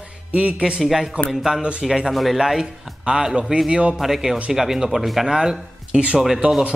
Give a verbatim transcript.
y que sigáis comentando, sigáis dándole like a los vídeos para que os siga viendo por el canal y sobre todo